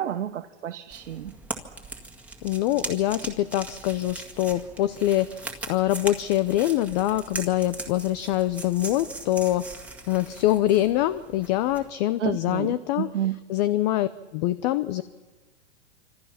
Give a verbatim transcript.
Ну, как-то по ощущениям. Ну, я тебе так скажу, что после э, рабочее время, да, когда я возвращаюсь домой, то все время я чем-то Мгм, занята, мгм. занимаюсь бытом,